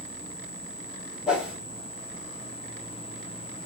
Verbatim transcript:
(no speech)